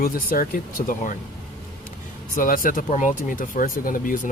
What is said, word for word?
through the circuit to the horn. So let's set up our multimeter first. We're going to be using